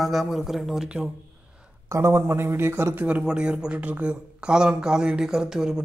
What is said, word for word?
ஆகாமல் இருக்கிற இன்ன வரைக்கும் கணவன் மனைவியிடையே கருத்து வேறுபாடு ஏற்பட்டுருக்கு. காதலன் காதலியிடையே கருத்து வேறுபாடு